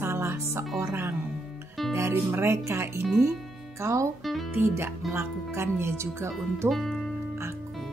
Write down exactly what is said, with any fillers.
salah seorang dari mereka ini, kau tidak melakukannya juga untuk aku.